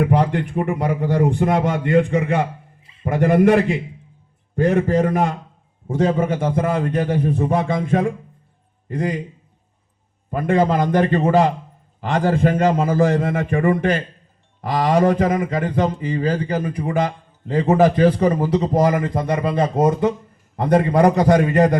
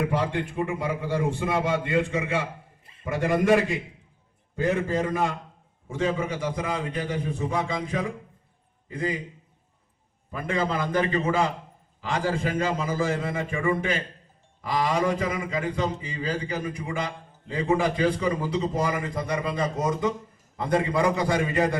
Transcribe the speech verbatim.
ప్రార్థించుకుంటూ మరొకసారి హుస్నాబాద్ నియోజకవర్గ ప్రజలందరికీ పేరు పేరున హృదయపూర్వక దసరా విజయదశమి శుభాకాంక్షలు. ఇది పండుగ మనందరికీ కూడా ఆదర్శంగా, మనలో ఏమైనా చెడు ఉంటే ఆ ఆలోచనను కనీసం ఈ వేదిక నుంచి కూడా లేకుండా చేసుకొని ముందుకు పోవాలని సందర్భంగా కోరుతూ అందరికీ మరొకసారి విజయదశమి